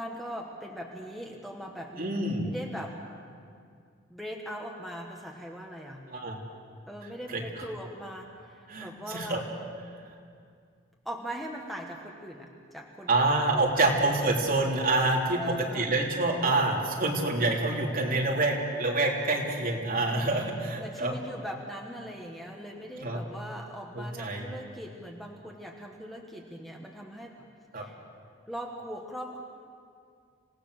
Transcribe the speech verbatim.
บ้านก็เป็นแบบนี้โตมาแบบอืนี้ไม่ได้มแบบ break out ออกมาภาษาไทยว่าอะไรอะอาเออไม่ได้ break break through ออกมาแบบว่าออกมาให้มันต่างจากคนอื่นอะจากคนอาออกจากคอมฟอร์ตโซนอ่าที่ปกติแล้วชอบอาคนส่วนใหญ่เขาอยู่กันในละแวกละแวกใกล้เคียงอา เหมือน คชีรับวิตอยู่แบบนั้นอะไรอย่างเงี้ยเลยไม่ได้ครับแบบว่าออกมาเข้าใจทำธุรกิจเหมือนบางคนอยากทำธุรกิจอย่างเงี้ยมันทำให้ครับรอบครัวครอบ